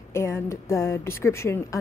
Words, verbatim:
and the description